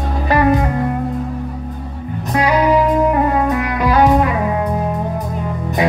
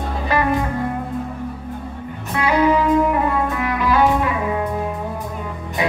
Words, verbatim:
(no speech)